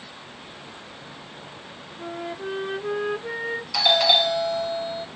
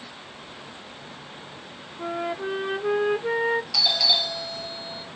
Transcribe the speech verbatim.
(no speech)